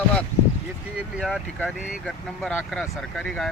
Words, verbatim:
ethyl या ठिकाणी गट नंबर अकरा सरकारी गाय